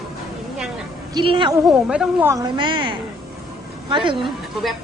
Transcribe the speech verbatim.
กินยังอ่ะกินแล้วโอ้โหไม่ต้องห่วงเลยแม่มาถึง